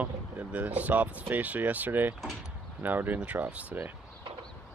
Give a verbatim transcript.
Did the soft fascia yesterday. Now we're doing the troughs today.